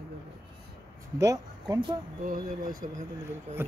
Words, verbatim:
the कौन सा दो हजार बाईस